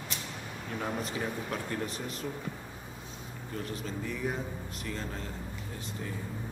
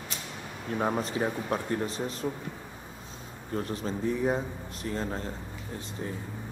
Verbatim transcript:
Y nada más quería compartirles eso. Dios los bendiga. Sigan este,